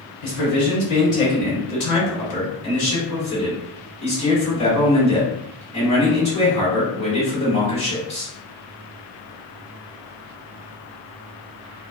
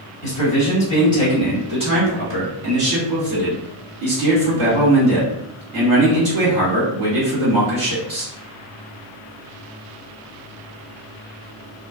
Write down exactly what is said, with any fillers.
His provisions being taken in, the time proper, and the ship well fitted, he steered for Bab el-Mandeb, and running into a harbor, waited for the Makka ships.